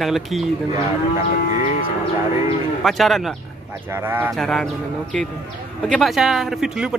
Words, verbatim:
Yang legi dan ya, yang legi, Singosari. Pacaran, Pak? Pacaran. Pacaran, oke itu. Oke Pak, saya review dulu.